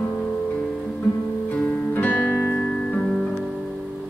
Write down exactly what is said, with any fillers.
(no speech)